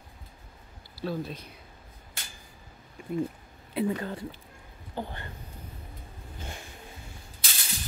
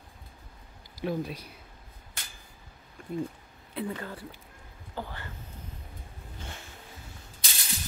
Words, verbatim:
laundry thing in the garden. Oh.